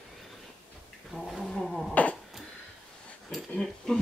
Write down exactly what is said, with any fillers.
Oh.